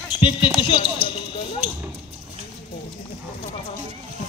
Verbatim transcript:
fifty to shoot.